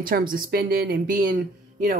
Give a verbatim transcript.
in terms of spending and being, you know,